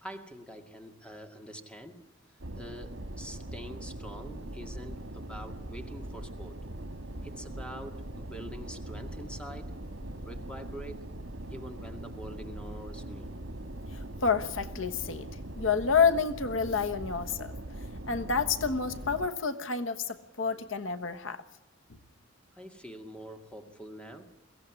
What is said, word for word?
I think I can uh, understand. Uh, Staying strong isn't about waiting for sport. It's about building strength inside, brick by brick, even when the world ignores me. Perfectly said. You're learning to rely on yourself. And that's the most powerful kind of support you can ever have. I feel more hopeful now.